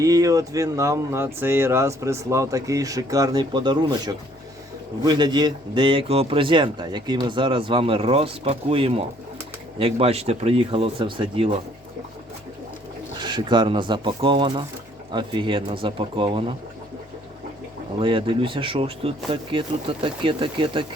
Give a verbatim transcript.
І от він нам на цей раз прислав такий шикарний подаруночок у вигляді деякого презента, який ми зараз з вами розпакуємо. Як бачите, приїхало це все діло шикарно запаковано, офігенно запаковано. Але я дивлюся, що ж тут таке, тут таке, таке, таке.